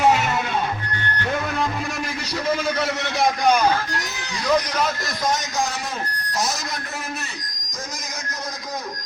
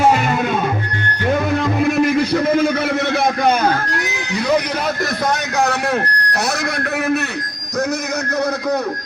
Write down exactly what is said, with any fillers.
దేవనామమున మీకు శుభములు కలుగును గాక. ఈ రోజు రాత్రి సాయంకాలము ఆరు గంటల నుండి తొమ్మిది గంటల వరకు